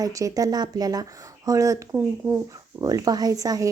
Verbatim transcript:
त्याला आपल्याला हळद कुंकू वाहायचं आहे.